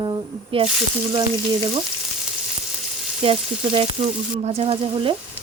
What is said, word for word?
পেঁয়াজ কুচিগুলো আমি দিয়ে দেব। পেঁয়াজ কুচিটা একটু ভাজা ভাজা হলে